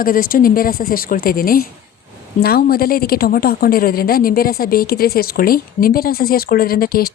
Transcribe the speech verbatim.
ಆಗೋದಷ್ಟು ನಿಂಬೆ ರಸ ಸೇರಿಸ್ಕೊಳ್ತಾ ಇದ್ದೀನಿ. ನಾವು ಮೊದಲೇ ಇದಕ್ಕೆ ಟೊಮೊಟೊ ಹಾಕ್ಕೊಂಡಿರೋದ್ರಿಂದ ನಿಂಬೆ ರಸ ಬೇಕಿದ್ರೆ ಸೇರಿಸ್ಕೊಳ್ಳಿ. ನಿಂಬೆ ರಸ ಸೇರಿಸ್ಕೊಳ್ಳೋದ್ರಿಂದ ಟೇಸ್ಟ್